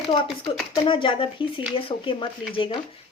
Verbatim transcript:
तो आप इसको इतना ज़्यादा भी सीरियस होके मत लीजिएगा।